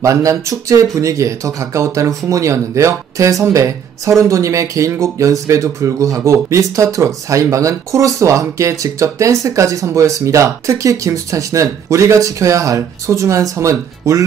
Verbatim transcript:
만남 축제의 분위기에 더 가까웠다는 후문이었는데요. 태선배, 서른도님의 개인곡 연습에도 불구하고 미스터트롯 사 인방은 코러스와 함께 직접 댄스까지 선보였습니다. 특히 김수찬씨는 우리가 지켜야 할 소중한 섬은 울릉